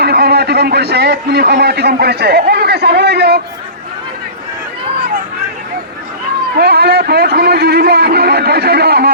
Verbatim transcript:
সময় অতিক্ৰম কৰিছে এক মিনিট সময় অতিক্ৰম কৰিছে সকলোকে চাবলৈ দিয়ক ভোট সময়